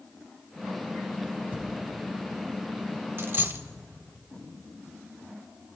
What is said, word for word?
(no speech)